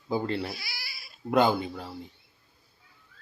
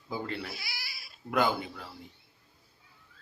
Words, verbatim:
बबडी नाही, brownie brownie.